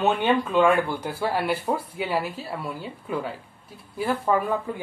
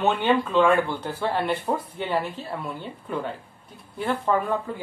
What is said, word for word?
Ammonium chloride बोलते हैं इसको, N H four C L यानी कि अमोनियम क्लोराइड। ठीक है, ये सब फॉर्मूला आप लोग